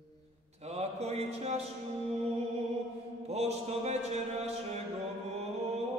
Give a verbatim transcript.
Tako i čašu pošto večeraše govor.